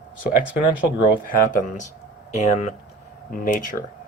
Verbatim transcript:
So exponential growth happens in nature.